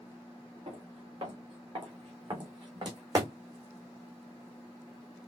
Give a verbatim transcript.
(no speech)